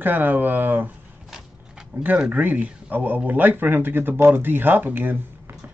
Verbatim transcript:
kind of, uh, I'm kind of greedy. I, w I would like for him to get the ball to D-Hop again.